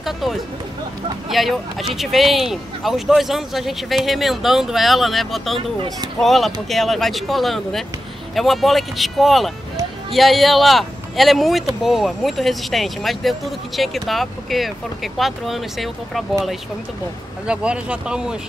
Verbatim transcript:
quatorze. E aí eu, a gente vem, há uns dois anos a gente vem remendando ela, né, botando cola, porque ela vai descolando, né. É uma bola que descola. E aí ela, ela é muito boa, muito resistente, mas deu tudo que tinha que dar, porque foram o quê? Quatro anos sem eu comprar bola, isso foi muito bom. Mas agora já estamos